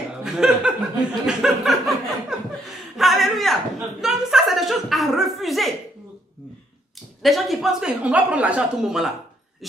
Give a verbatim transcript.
Alléluia. Donc ça, c'est des choses à refuser. Des gens qui pensent qu'on doit prendre l'argent à tout moment là.